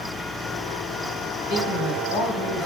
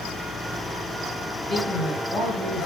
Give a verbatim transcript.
Even with all these